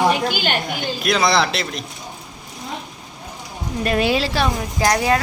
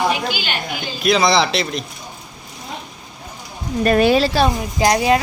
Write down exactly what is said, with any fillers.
கீழே மகா அட்டை இப்படி இந்த வெயிலுக்கு அவங்களுக்கு தேவையான